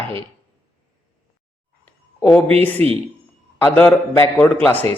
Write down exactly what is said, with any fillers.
आहे. OBC other backward classes